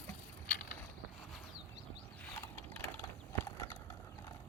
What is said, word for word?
(no speech)